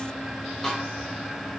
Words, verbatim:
(no speech)